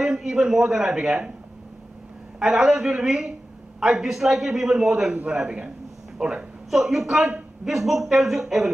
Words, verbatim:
him even more than I began. And others will be, I dislike him even more than when I began. Alright. So you can't, this book tells you everything.